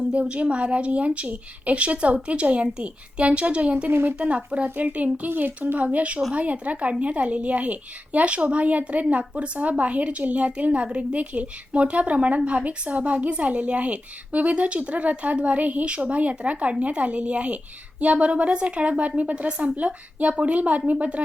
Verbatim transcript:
नामदेवजी महाराज यांची एकशे चौथी जयंती. त्यांच्या जयंतीनिमित्त नागपुरातील टिमकी येथून भव्य शोभायात्रा काढण्यात आलेली आहे. या शोभायात्रेत नागपूरसह बाहेर जिल्ह्यातील नागरिक देखील मोठ्या प्रमाणात भाविक सहभागी झालेले आहेत. विविध चित्ररथाद्वारे ही शोभायात्रा काढण्यात आलेली आहे. याबरोबरच हे ठळक बातमीपत्र संपलं. या पुढील बातमीपत्र